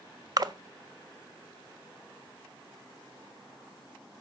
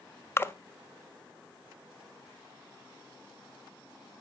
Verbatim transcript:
(no speech)